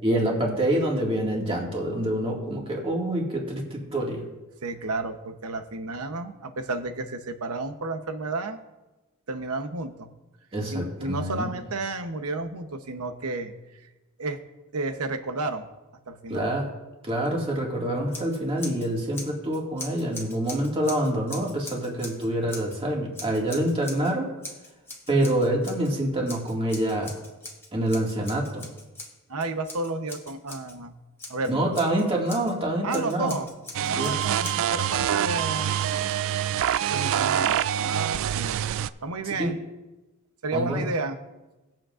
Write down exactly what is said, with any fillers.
Y es la parte ahí donde viene el llanto, donde uno como que, uy, qué triste historia. Sí, claro, porque a la final, a pesar de que se separaron por la enfermedad, terminaron juntos. Exacto. Y no solamente murieron juntos, sino que este, se recordaron hasta el final. Claro, claro, se recordaron hasta el final y él siempre estuvo con ella. En ningún momento la abandonó, a pesar de que él tuviera el Alzheimer. A ella la internaron, pero él también se internó con ella en el ancianato. Ah, iba todos los días con... Ah, a ver. No, estaban internados, estaban internados. Ah, los dos. Está muy bien. Sí. Sería buena idea.